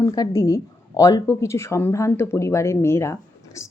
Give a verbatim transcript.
এখনকার দিনে অল্প কিছু সম্ভ্রান্ত পরিবারের মেয়েরা